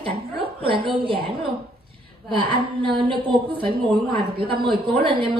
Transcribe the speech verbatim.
cảnh rất là đơn giản luôn. Và anh Neko cứ phải ngồi ngoài và kiểu ta mời cố lên em